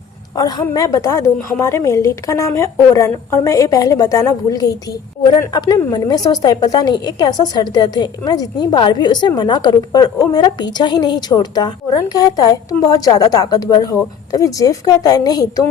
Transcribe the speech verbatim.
और हम मैं बता दूं, हमारे मेल लीड का नाम है ओरन, और मैं ये पहले बताना भूल गई थी। ओरन अपने मन में सोचता है, पता नहीं ये कैसा सरदर्द है, मैं जितनी बार भी उसे मना करूं पर वो मेरा पीछा ही नहीं छोड़ता। ओरन कहता है तुम बहुत ज्यादा ताकतवर हो, तभी जेफ कहता है नहीं, तुम